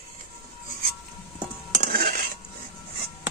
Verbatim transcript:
(no speech)